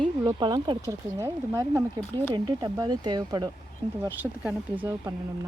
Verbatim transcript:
இவ்வளோ பழம் கிடச்சிருக்குங்க. இது மாதிரி நமக்கு எப்படியும் ரெண்டு டப்பாவது தேவைப்படும் இந்த வருஷத்துக்கான ப்ரிசர்வ் பண்ணணும்னா.